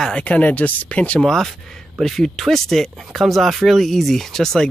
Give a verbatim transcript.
I kind of just pinch them off, but if you twist it, it comes off really easy, just like